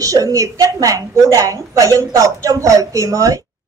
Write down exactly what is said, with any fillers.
sự nghiệp cách mạng của Đảng và dân tộc trong thời kỳ mới.